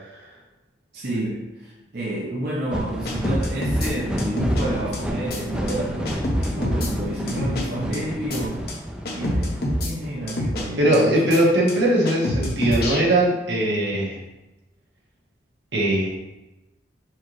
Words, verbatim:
Sí, eh, bueno, es- ese dibujo de la pared, lo diseñó mi Valerio, ¿quién, quién era mi Pero, Valerio? eh, pero los templarios en ese sentido no eran eh, eh,